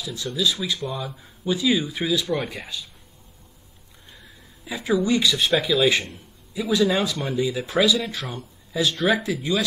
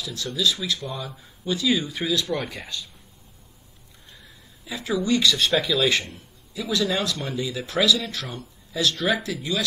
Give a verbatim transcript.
of this week's blog with you through this broadcast. After weeks of speculation, it was announced Monday that President Trump has directed U S